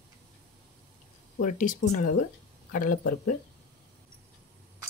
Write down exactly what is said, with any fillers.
ஒரு டீஸ்பூன் அளவு கடலைப்பருப்பு,